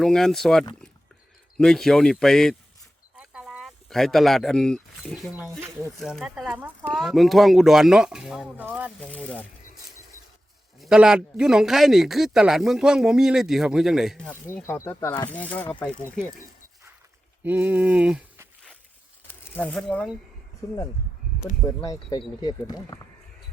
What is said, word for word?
โรงงานซอสหน่วยเขียวนี่ไปขายตลาดอันตลาดเมืองทองอุดรเนาะตลาดอยู่หนองคายนี่คือตลาดเมืองทองบ่มีเลยติครับคือจังได๋ครับนี่เขาตลาดนี่ก็ไปกรุงเทพอืมนั่นเพิ่นกำลังซุ่มนั่นเพิ่นเปิดใหม่ไปกรุงเทพเพิ่นเนาะ